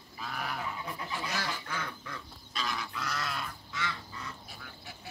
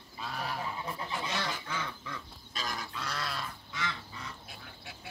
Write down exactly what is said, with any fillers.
(no speech)